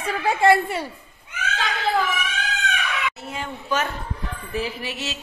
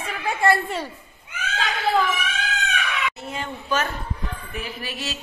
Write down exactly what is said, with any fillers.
रुपए कैंसिल है ऊपर देखने की